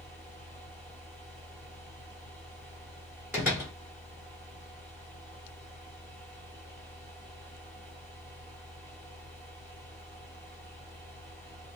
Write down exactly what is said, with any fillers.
(no speech)